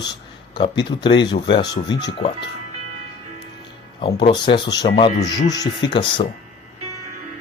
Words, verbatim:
capítulo três, o verso vinte e quatro. Há um processo chamado justificação.